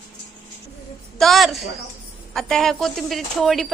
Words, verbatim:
तर आता ह्या कोथिंबीर थोडी